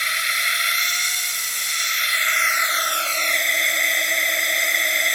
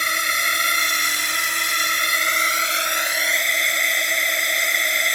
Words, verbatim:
(no speech)